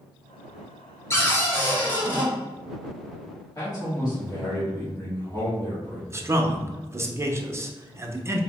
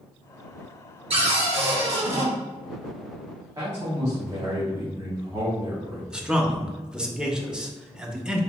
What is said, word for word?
Bats almost invariably bring home their prey. Strong, the sagacious, and the